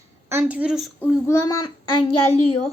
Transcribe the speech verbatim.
Antivirüs uygulamam engelliyor.